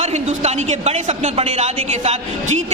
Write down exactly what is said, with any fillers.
और हिंदुस्तानी के बड़े सपने, बड़े इरादे के साथ जीते